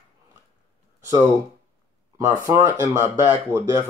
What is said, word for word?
So my front and my back will definitely